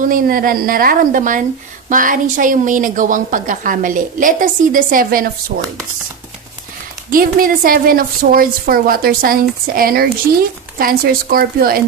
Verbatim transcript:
tunay na nararamdaman, maaaring siya yung may nagawang pagkakamali. Let us see the Seven of Swords. Give me the Seven of Swords for water signs energy, Cancer, Scorpio, and